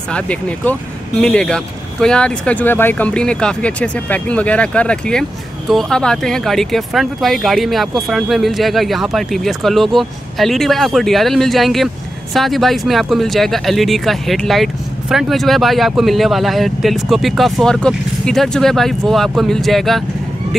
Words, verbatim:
साथ देखने को मिलेगा। तो यार इसका जो है भाई कंपनी ने काफ़ी अच्छे से पैकिंग वगैरह कर रखी है। तो अब आते हैं गाड़ी के फ्रंट पे। तो भाई गाड़ी में आपको फ्रंट में मिल जाएगा यहाँ पर टी वी एस का लोगो, एलईडी भाई आपको डी आर एल मिल जाएंगे। साथ ही भाई इसमें आपको मिल जाएगा एलईडी का हेडलाइट। फ्रंट में जो है भाई आपको मिलने वाला है टेलीस्कोपिक का फॉर्क। इधर जो है भाई वो आपको मिल जाएगा